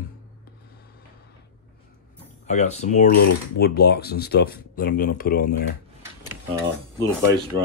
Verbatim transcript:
I got some more little wood blocks and stuff that I'm gonna put on there. Uh, little bass drum.